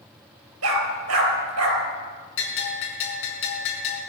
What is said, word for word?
(no speech)